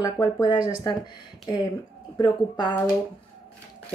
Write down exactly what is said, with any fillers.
la cual puedas estar eh, preocupado,